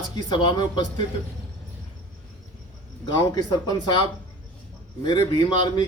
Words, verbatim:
आज की सभा में उपस्थित गांव के सरपंच साहब, मेरे भीम आर्मी